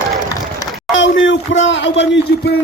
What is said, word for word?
Uniu pra Albanii de